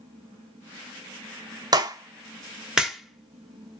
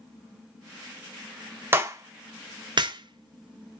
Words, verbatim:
(no speech)